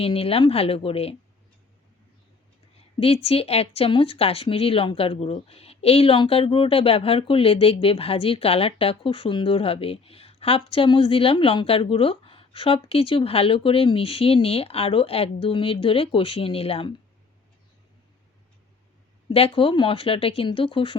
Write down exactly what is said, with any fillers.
নিয়ে নিলাম ভালো করে। দিচ্ছি এক চামচ কাশ্মীরি লঙ্কার গুঁড়ো। এই লঙ্কার গুঁড়োটা ব্যবহার করলে দেখবে ভাজির কালারটা খুব সুন্দর হবে। হাফ চামচ দিলাম লঙ্কার গুঁড়ো। সব কিছু ভালো করে মিশিয়ে নিয়ে আরও এক দু মিনিট ধরে কষিয়ে নিলাম। দেখো মশলাটা কিন্তু খুব